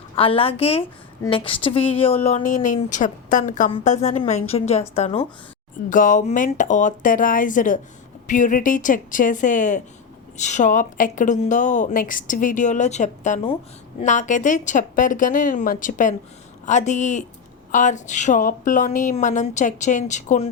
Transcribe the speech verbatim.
అలాగే నెక్స్ట్ వీడియోలోని నేను చెప్తాను, కంపల్సరీ మెన్షన్ చేస్తాను. గవర్నమెంట్ ఆథరైజ్డ్ ప్యూరిటీ చెక్ చేసే షాప్ ఎక్కడుందో నెక్స్ట్ వీడియోలో చెప్తాను. నాకైతే చెప్పారు కానీ నేను మర్చిపోయాను. అది ఆ షాప్లోని మనం చెక్ చేయించుకుంటే